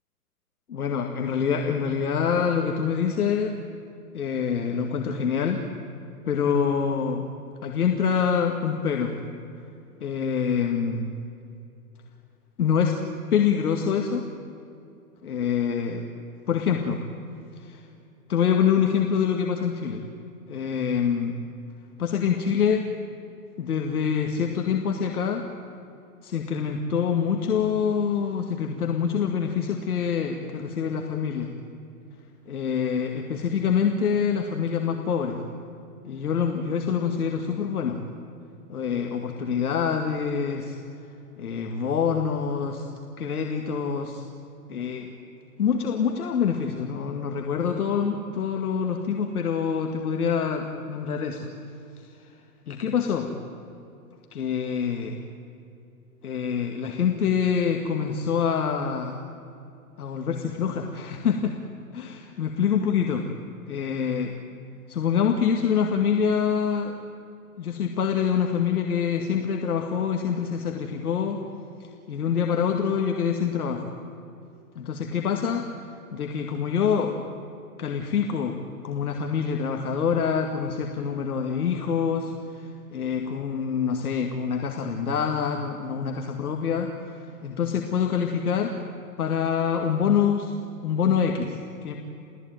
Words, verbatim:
Bueno, en realidad, en realidad lo que tú me dices eh, lo encuentro genial, pero aquí entra un pero. Em, ¿no es peligroso eso? Eh, por ejemplo, te voy a poner un ejemplo de lo que pasa en Chile. Em, Pasa que en Chile, desde cierto tiempo hacia acá, se incrementó mucho, se incrementaron mucho los beneficios que, que reciben las familias, eh, específicamente las familias más pobres. Y yo, lo- yo eso lo considero súper bueno. Eh, oportunidades, eh, bonos, créditos, eh, mucho- muchos beneficios. No, no recuerdo todo- todos lo- los tipos, pero te podría nombrar eso. ¿Y qué pasó? Que eh, la gente comenzó a, a volverse floja. Me explico un poquito. Eh, Supongamos que yo soy una familia, yo soy padre de una familia que siempre trabajó y siempre se sacrificó y de un día para otro yo quedé sin trabajo. Entonces, ¿qué pasa? De que como yo califico como una familia trabajadora, con un cierto número de hijos, eh, con, no sé, con una casa arrendada, con, no una casa propia, entonces puedo calificar para un bonus, un bono X, que